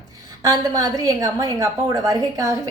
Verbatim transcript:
அந்த மாதிரி எங்கள் அம்மா எங்கள் அப்பாவோட வருகைக்காக